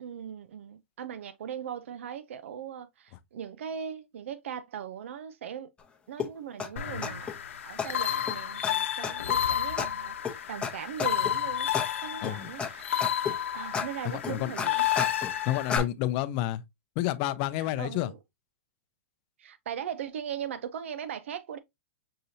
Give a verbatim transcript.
Ừm, ừm. Ơ, mà nhạc của Đen Vâu tôi thấy, kiểu, ơ, những cái những cái ca từ của nó nó sẽ nói chung là những người mà ở xa nhà nè, hoặc là xem em vi cảm giác là họ đồng cảm nhiều lắm luôn á, cái nó Ồ. làm nó ờ, nó ra Nó rất gọi nó đúng gọi thời điểm. nó gọi là đồng đồng âm mà. Với cả bà bà nghe bài đấy chưa? Ừ. Bài đấy thì tôi chưa nghe nhưng mà tôi có nghe mấy bài khác của